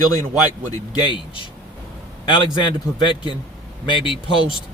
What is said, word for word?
Dillian Whyte would engage. Alexander Povetkin maybe post